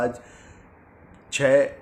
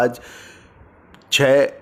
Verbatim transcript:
आज छः